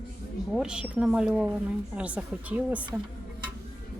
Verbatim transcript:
Борщик намальований, аж захотілося.